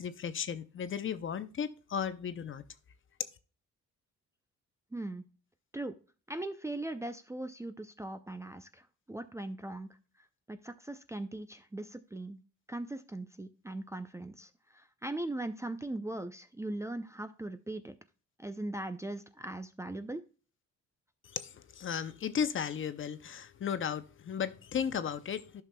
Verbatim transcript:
reflection, whether we want it or we do not. Hmm, true. I mean, failure does force you to stop and ask what went wrong, but success can teach discipline, consistency, and confidence. I mean, when something works, you learn how to repeat it. Isn't that just as valuable? Um, it is valuable, no doubt, but think about it.